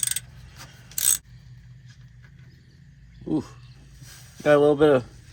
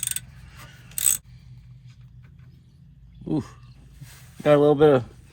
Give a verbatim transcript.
Ooh, got a little bit of